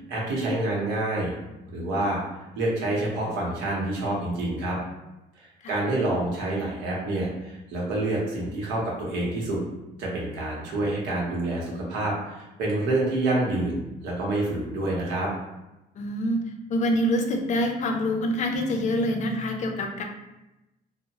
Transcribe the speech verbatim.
แอปที่ใช้งานง่ายหรือว่าเลือกใช้เฉพาะฟังก์ชันที่ชอบจริงๆครับการได้ค่ะลองใช้หลายแอปเนี่ยแล้วก็เลือกสิ่งที่เข้ากับตัวเองที่สุดจะเป็นการช่วยให้การดูแลสุขภาพเป็นเรื่องที่ยั่งยืนแล้วก็ไม่ฝืนด้วยนะครับอืมอุ๊ยวันนี้รู้สึกได้ความรู้ค่อนข้างที่จะเยอะเลยนะคะเกี่ยวกับการ